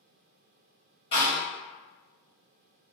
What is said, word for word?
(no speech)